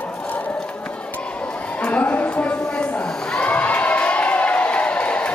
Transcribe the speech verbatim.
Agora a gente pode começar.